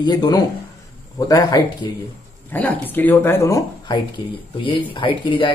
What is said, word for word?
ये दोनों होता है हाइट के लिए, है ना, किसके लिए होता है, दोनों हाइट के लिए। तो ये हाइट के लिए जाएगा